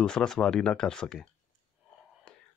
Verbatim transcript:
दूसरा सवारी ना कर सके।